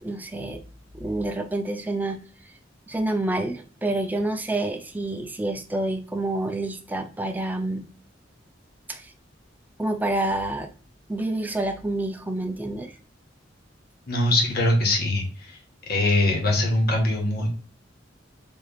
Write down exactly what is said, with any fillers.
no sé, de repente suena, suena mal, pero yo no sé si, si estoy como lista para, mm, como para vivir sola con mi hijo, ¿me entiendes? No, sí, claro que sí. Eh, va a ser un cambio muy,